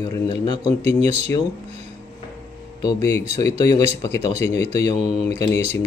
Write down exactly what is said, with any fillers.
na continuous yung tubig. So ito yung guys, ipakita ko sa inyo, ito yung mechanism